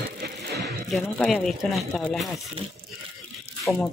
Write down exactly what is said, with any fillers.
Yo nunca había visto unas tablas así, como